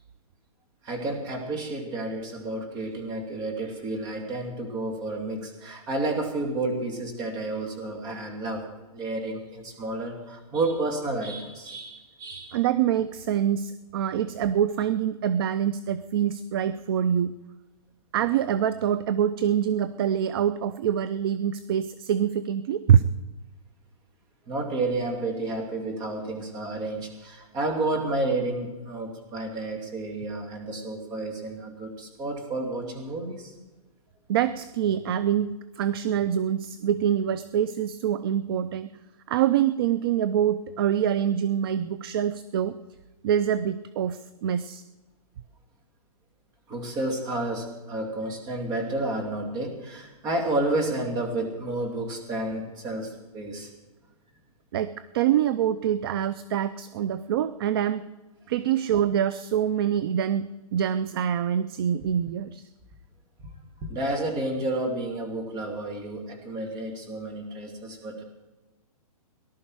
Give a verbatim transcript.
I can appreciate that it's about creating a curated feel. I tend to go for a mix. I like a few bold pieces that I also I I love layering in smaller, more personal items. And that makes sense. Uh, it's about finding a balance that feels right for you. Have you ever thought about changing up the layout of your living space significantly? Not really. I'm pretty happy with how things are arranged. I've got my reading notes by desk area, and the sofa is in a good spot for watching movies. That's key. Having functional zones within your space is so important. I've been thinking about rearranging my bookshelves though. There's a bit of mess. Bookshelves are a constant battle, are not they? I always end up with more books than shelf space. Like, tell me about it. I have stacks on the floor, and I'm pretty sure there are so many hidden gems I haven't seen in years. There's a danger of being a book lover. You accumulate so many treasures, but